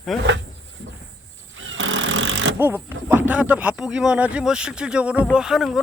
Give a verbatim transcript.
에? 뭐 왔다 갔다 바쁘기만 하지 뭐 실질적으로 뭐 하는 건